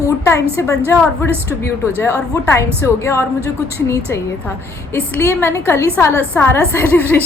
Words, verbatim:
Food time से बन जाए और वो डिस्ट्रीब्यूट हो जाए, और वो टाइम से हो गया और मुझे कुछ नहीं चाहिए था। इसलिए मैंने कल ही सारा सारा सेलिब्रेशन